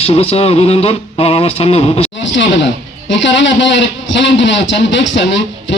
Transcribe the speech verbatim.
শুভেচ্ছা অভিনন্দন আর আমার সামনে ভবিষ্যৎ হবে না এই কারণে আপনারা ফলন কিনে যাচ্ছে আমি দেখছি আমি